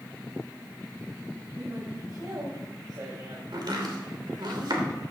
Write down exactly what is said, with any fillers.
You know, kill, said Anne.